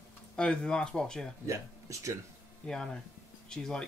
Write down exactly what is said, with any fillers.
Oh, the last boss, yeah. Yeah, it's Jun. Yeah, I know. She's like